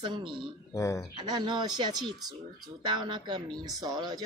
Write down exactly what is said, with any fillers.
生米，嗯，然后下去煮，煮到那个米熟了就。